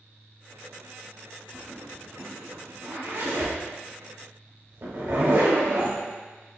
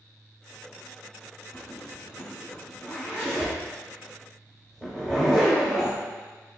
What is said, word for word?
(no speech)